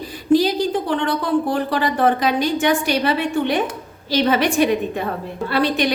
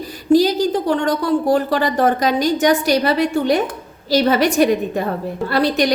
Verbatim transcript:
নিয়ে কিন্তু কোনো রকম গোল করার দরকার নেই, জাস্ট এইভাবে তুলে এইভাবে ছেড়ে দিতে হবে। আমি তেলে